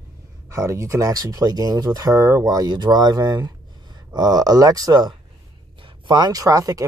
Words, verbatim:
how you can actually play games with her while you're driving. Uh, Alexa, find traffic